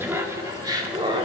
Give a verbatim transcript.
(no speech)